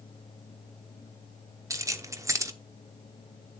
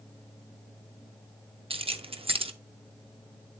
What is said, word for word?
(no speech)